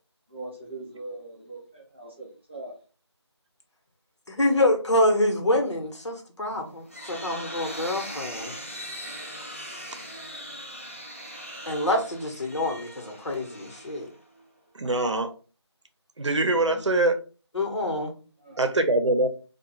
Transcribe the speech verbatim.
Going to his uh, little penthouse at the top. He don't call his women. That's the problem. So call his little girlfriend. And Lester just ignored me because I'm crazy as shit. No. Did you hear what I said? Mm-mm. I think I did that.